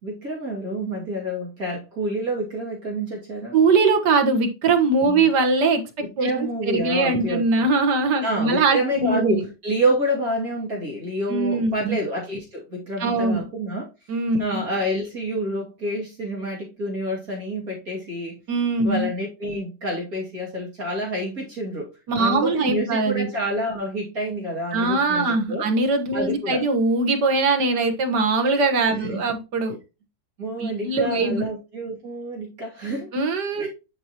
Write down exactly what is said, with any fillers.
విక్రమ్ ఎవరు? మధ్యలో క్యా 'కూలీలో' విక్రమ్ ఎక్కడి నుంచొచ్చారు? 'కూలీలో' కాదు 'విక్రమ్' మూవీ వల్లే 'విక్రమ్' ఎక్స్‌పెక్టేషన్స్ మూవీయా? పెరిగాయి ఓకే. ఓకే. అంటున్నా. ఆ! కమల్ 'విక్రమే' హాసన్ కాదు. మూవీ. 'లియో' గూడా బానే ఉంటది. 'లియో' హ్మ్. పర్లేదు అట్‌లీస్ట్ 'విక్రమ్' అంత అవును. గాకున్నా హ్మ్. ఆహ్, ఆ ఎల్‌సీయూ 'లోకేష్ సినిమాటిక్ యూనివర్స్' అని పెట్టేసి హ్మ్. వాళ్ళన్నిటిని కలిపేసి అసలు చాలా హైప్ ఇచ్చిండ్రు. ఆహ్, మామూలు ఇంకోటి హైప్ మ్యూజిక్ గూడా కాదది. చాలా హిట్ అయింది గదా! ఆ! అనిరుద్ మ్యూజిక్. అనిరుద్ అది మ్యూజిక్ కూడా. అయితే ఊగిపోయినా నేనైతే మామూలుగా గాదు అప్పుడు. Full 'Monika vibe. Love you Monica.' హ్మ్.